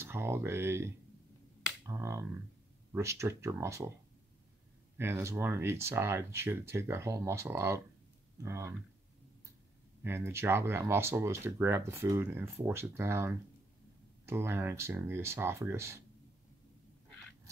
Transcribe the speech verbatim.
It's called a um, restrictor muscle. And there's one on each side. She had to take that whole muscle out. Um, and the job of that muscle was to grab the food and force it down the larynx and the esophagus.